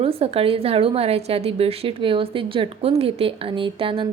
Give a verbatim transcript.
रोज सकाळी झाडू मारायच्या आधी बेडशीट व्यवस्थित झटकून घेते आणि त्यानंतर